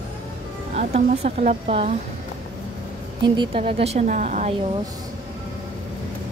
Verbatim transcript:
At ang masaklap pa, hindi talaga siya naayos.